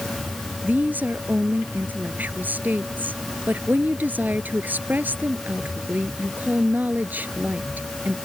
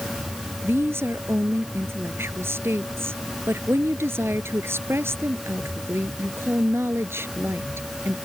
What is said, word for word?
These are only intellectual states, but when you desire to express them outwardly, you call knowledge light, and